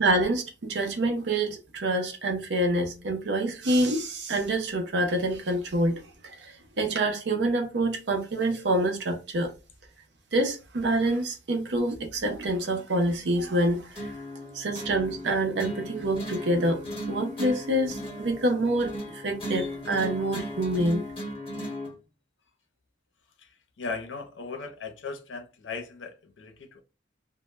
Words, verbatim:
Balanced judgment builds trust and fairness. Employees feel understood rather than controlled. H R's human approach complements formal structure. This balance improves acceptance of policies when systems and empathy work together. Workplaces become more effective and more humane. Yeah, you know, overall H R strength lies in the ability to